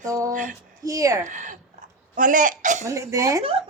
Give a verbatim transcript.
to here. Mali. Mali din?